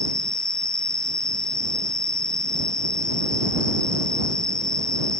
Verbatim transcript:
(no speech)